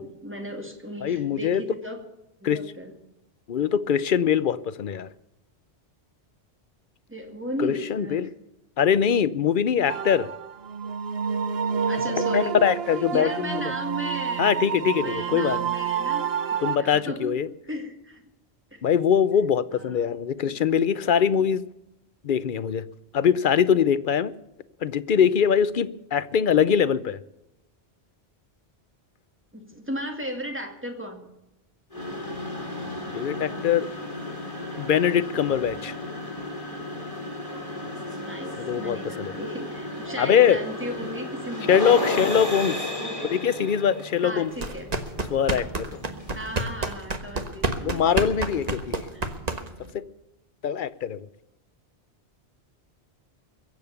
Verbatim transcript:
मैंने उस भाई मुझे देखी तो थी तब। क्रिश बहुत कर मुझे तो क्रिश्चियन बेल बहुत पसंद है यार। वो नहीं देखी क्रिश्चियन बेल। मैंने। अरे नहीं, मूवी नहीं, एक्टर। अच्छा बैटमैन सॉरी। वाला एक्टर जो यार मैं बैटमैन में। नाम हाँ में ठीक है ठीक है ठीक है, मैं कोई बात नाम नहीं। में तुम बता चुकी हो ये। ना। भाई वो वो बहुत पसंद है यार मुझे, क्रिश्चियन बेल की सारी मूवीज देखनी है मुझे। अभी सारी तो नहीं देख पाया मैं, पर जितनी देखी है भाई उसकी एक्टिंग अलग ही लेवल पे है। तुम्हारा फेवरेट एक्टर कौन? Favourite actor Benedict Cumberbatch, nice मुझे वो बहुत नाइस। पसंद है। शायद अबे जानती होंगी किसी मूवी शेरलॉक में। शेरलॉक होम्स, वो देखिए सीरीज शेरलॉक हाँ होम्स। ठीक है। वो एक्टर हाँ हाँ हाँ हाँ समझ गई। वो मार्वल में भी है, क्योंकि सबसे तगड़ा एक्टर है वो।